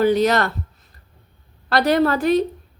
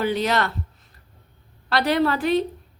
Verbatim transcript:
இல்லையா? அதே மாதிரி